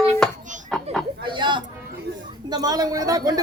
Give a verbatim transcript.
ஐயா இந்த மாலை உங்களுக்கு தான் கொண்டு